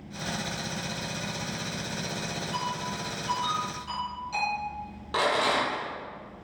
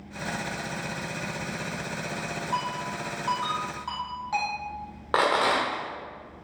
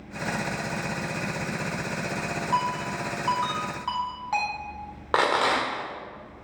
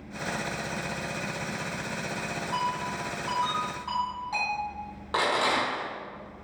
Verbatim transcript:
(no speech)